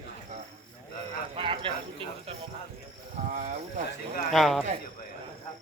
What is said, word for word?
હા